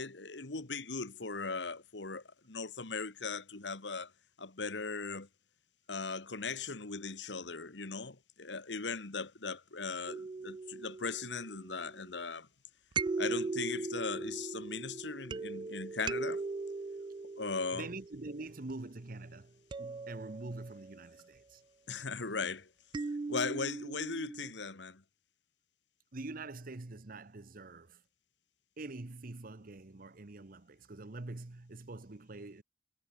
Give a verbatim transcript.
It, it will be good for uh, for North America to have a, a better uh, connection with each other. You know, uh, even the the, uh, the the president and the and the I don't think if the is the minister in in, in Canada. They Um, need to they need to move it to Canada and remove it from the United States. right. Why why why do you think that, man? The United States does not deserve any FIFA game or any Olympics because Olympics is supposed to be played